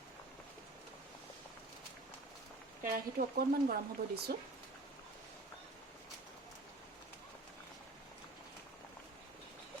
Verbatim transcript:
কেৰাহীটো অকণমান গৰম হ'ব দিছোঁ।